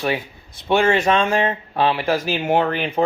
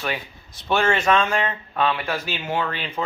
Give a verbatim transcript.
Splitter is on there. Um, it does need more reinforcement.